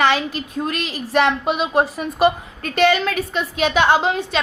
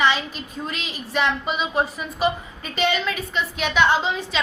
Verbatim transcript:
Nine की theory, example और questions को डिटेल में डिस्कस किया था। अब हम इस